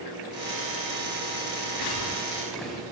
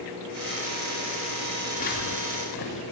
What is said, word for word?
(no speech)